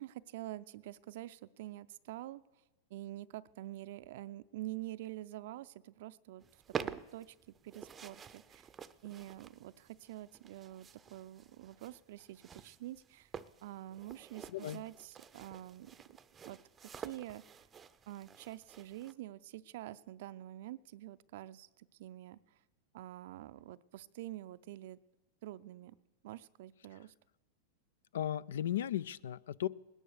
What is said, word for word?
Я хотела тебе сказать, что ты не отстал и никак там не, ре- э, не, не реализовался, ты просто вот в такой точке переспорта. И вот хотела тебе вот такой вопрос спросить, уточнить. А, можешь ли Давай. сказать, а, вот какие а, части жизни вот сейчас, на данный момент, тебе вот кажутся такими а, вот пустыми вот или трудными? Можешь сказать, пожалуйста? А, Для меня лично а, то,